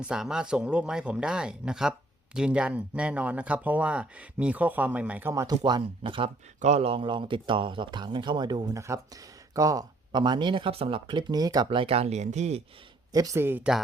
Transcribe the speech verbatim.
สามารถส่งรูปมาให้ผมได้นะครับยืนยันแน่นอนนะครับเพราะว่ามีข้อความใหม่ๆเข้ามาทุกวันนะครับก็ลองลองติดต่อสอบถามกันเข้ามาดูนะครับก็ประมาณนี้นะครับสำหรับคลิปนี้กับรายการเหรียญที่ เอฟ ซี จาก